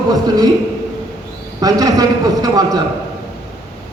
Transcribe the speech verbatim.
వస్తువుని పంచాయతీ పుస్తకం మార్చారు.